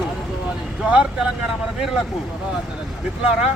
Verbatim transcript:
జోహార్ తెలంగాణ మన వీరులకు మిత్రులారా,